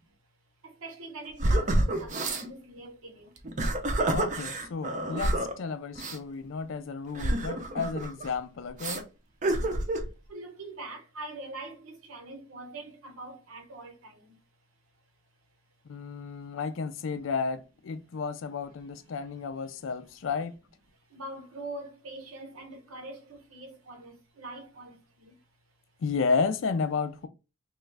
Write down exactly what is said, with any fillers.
Especially when it's about who's left in it. Okay, so let's tell our story not as a rule but as an example, okay? So looking back, I realized this challenge wasn't about at all time. Mm, I can say that it was about understanding ourselves, right? About growth, patience, and the courage to face honest life honestly. Yes, and about who.